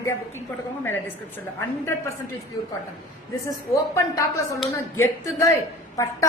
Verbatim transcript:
India booking போட்டுக்கோங்க மேல டிஸ்கிரிப்ஷன்ல one hundred percent pure cotton. This is open talkல சொல்லணும்னா கெத்துங்க பட்டா